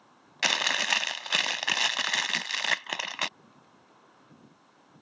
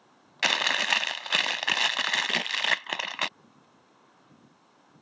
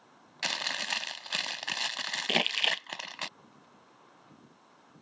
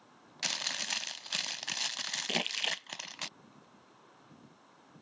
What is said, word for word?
(no speech)